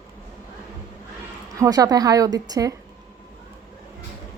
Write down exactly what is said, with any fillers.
ওর সাথে হাইও দিচ্ছে।